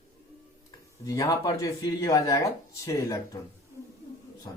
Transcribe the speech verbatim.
यहाँ पर जो फिर ये आ जाएगा छह इलेक्ट्रॉन।